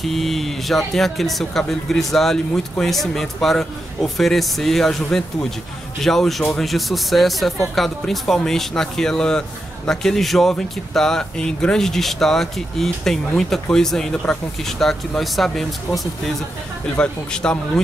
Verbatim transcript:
que já tem aquele seu cabelo grisalho e muito conhecimento para oferecer à juventude. Já os jovens de sucesso é focado principalmente naquela, naquele jovem que está em grande destaque e tem muita coisa ainda para conquistar, que nós sabemos que com certeza ele vai conquistar muito.